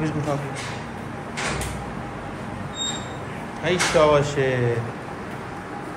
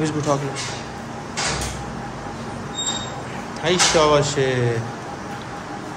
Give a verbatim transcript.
इसको उठा के हाय शाबाश।